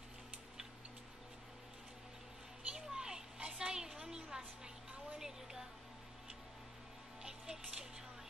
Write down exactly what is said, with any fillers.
Eli, I saw you running last night. I wanted to go. I fixed your toy.